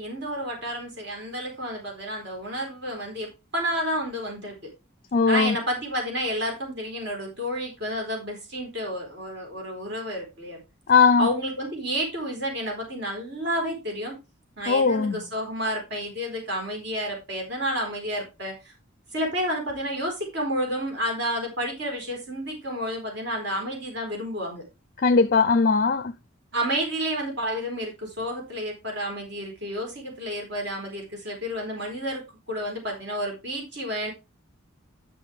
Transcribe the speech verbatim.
எந்த ஒரு வட்டாரம் சரி அந்த அளவுக்கு வந்து பாத்தீங்கன்னா அந்த உணர்வு வந்து எப்பனாதான் வந்து வந்திருக்கு. ஆனா என்னை பத்தி பாத்தீங்கன்னா எல்லாருக்கும் தெரியும், என்னோட தோழிக்கு வந்து அதான் பெஸ்டின்ட்டு ஒரு ஒரு உறவு இருக்கு இல்லையா, அவங்களுக்கு வந்து ஏ டு இசட் என்னை பத்தி நல்லாவே தெரியும். நான் எது எதுக்கு சோகமா இருப்பேன், எது எதுக்கு அமைதியா இருப்பேன், எதனால அமைதியா இருப்பேன். சில பேர் வந்து பாத்தீங்கன்னா யோசிக்கும் பொழுதும் அதை அதை படிக்கிற விஷயம் சிந்திக்கும் பொழுதும் பாத்தீங்கன்னா அந்த அமைதி தான் விரும்புவாங்க. கண்டிப்பா. ஆமா. அமைதியிலே வந்து பலவிதம் இருக்கு. சோகத்துல ஏற்படுற அமைதி இருக்கு, யோசிக்கத்துல ஏற்படுற அமைதி இருக்கு. சில பேர் வந்து மனிதருக்கு கூட வந்து பாத்தீங்கன்னா ஒரு பேச்சு